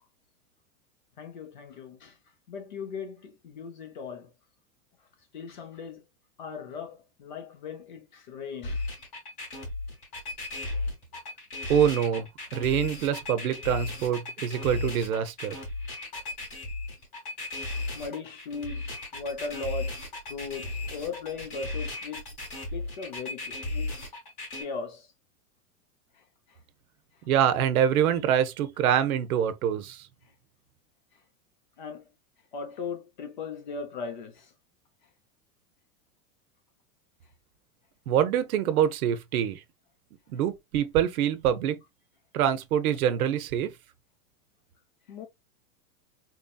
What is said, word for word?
Thank you, thank you. But you get use it all. Still, some days are rough, like when it's rain. Oh no, rain plus public transport is equal to disaster. Muddy shoes, waterlogged roads, overflowing buses. With it's a very it's chaos. Yeah, and everyone tries to cram into autos. And auto triples their prices. What do you think about safety? Do people feel public transport is generally safe?